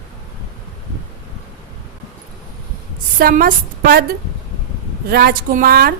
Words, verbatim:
समस्त पद राजकुमार,